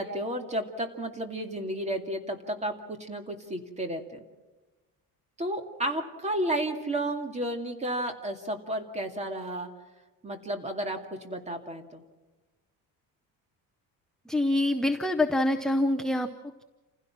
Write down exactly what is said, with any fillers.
रहते हो और जब तक मतलब ये ज़िंदगी रहती है तब तक आप कुछ ना कुछ सीखते रहते हो। तो आपका लाइफ लॉन्ग जर्नी का अ, सफ़र कैसा रहा? मतलब अगर आप कुछ बता पाएँ तो? जी, बिल्कुल बताना चाहूँगी आपको